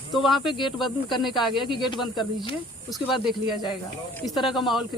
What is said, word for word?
तो वहाँ पे गेट बंद करने का आ गया कि गेट बंद कर दीजिए, उसके बाद देख लिया जाएगा। इस तरह का माहौल